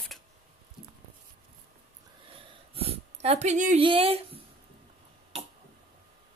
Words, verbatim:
Happy New Year!